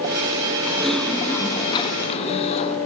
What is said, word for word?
(no speech)